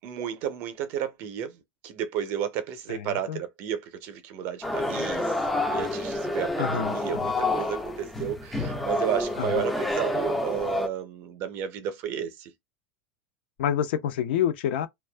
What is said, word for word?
Muita, muita terapia, que depois eu até precisei parar a Certo. terapia, porque eu tive que mudar de país, e a gente foi a pandemia, muita coisa Aham. aconteceu, mas eu acho que o maior aprendizado, hã, da minha vida foi esse. Mas você conseguiu tirar?